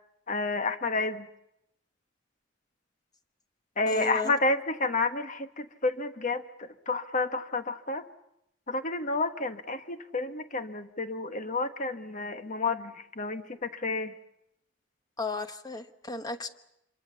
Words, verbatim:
آه، احمد عز. آه، ايوه. احمد عز كان عامل حتة فيلم بجد تحفة تحفة تحفة. اعتقد ان هو كان اخر فيلم كان نزله اللي هو كان آه، الممر، لو انتي فاكراه. اه عارفة كان اكشن.